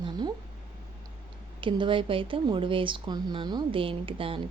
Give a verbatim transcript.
కింద వైపు అయితే ముడి వేసుకుంటున్నాను దేనికి దానికి